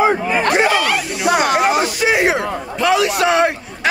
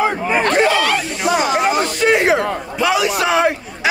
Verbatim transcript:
And I'm a singer, poli-sci.